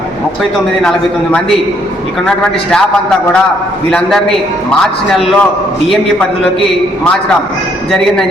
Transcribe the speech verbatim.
ముప్పై తొమ్మిది నలభై తొమ్మిది మంది ఇక్కడ ఉన్నటువంటి స్టాఫ్ అంతా కూడా వీళ్ళందరినీ మార్చి నెలలో డిఎంఈ పరిధిలోకి మార్చడం జరిగిందని